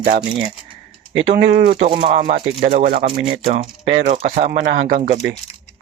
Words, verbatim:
Dami niya. Itong niluluto ko mga kamatik, dalawa lang kami nito. Pero kasama na hanggang gabi.